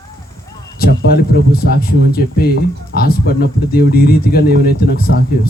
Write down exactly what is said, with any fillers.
చెప్పాలి ప్రభు సాక్ష్యం అని చెప్పి ఆశపడినప్పుడు దేవుడు ఈ రీతిగా ఏమైతే నాకు సాక్ష్యం